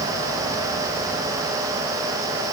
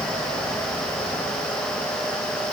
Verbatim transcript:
(no speech)